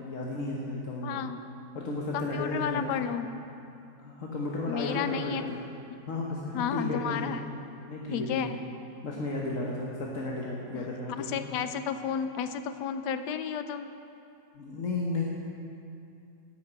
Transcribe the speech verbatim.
याद ही नहीं है क्या होता हाँ है। और तुमको सबसे कंप्यूटर नजर वाला पढ़ लो। हाँ कंप्यूटर वाला मेरा नहीं है। हाँ बस हाँ तुम्हारा है ठीक है। बस मैं याद दिला रहा था सत्य याद रखना। ऐसे ऐसे तो फोन ऐसे तो फोन करते नहीं हो तुम। नहीं नहीं